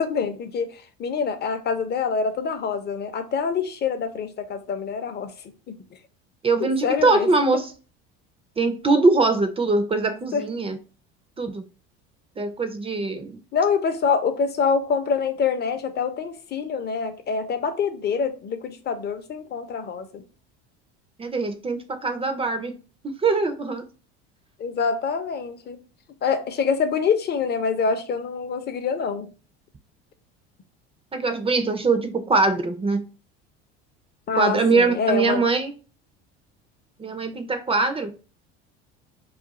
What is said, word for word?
também, porque, menina, a casa dela era toda rosa, né? Até a lixeira da frente da casa da mulher era rosa. Eu vi no Sério TikTok uma mesmo. moça. Tem tudo rosa, tudo, coisa da cozinha, tudo. É coisa de. Não, e o pessoal, o pessoal compra na internet até utensílio, né? É até batedeira, liquidificador, você encontra rosa. É, de repente tem tipo a casa da Barbie. Exatamente. É, chega a ser bonitinho, né? Mas eu acho que eu não conseguiria, não. Sabe o que eu acho bonito? Eu acho tipo quadro, né? Ah, Quadro. A minha, sim, a é minha uma. mãe, minha mãe pinta quadro.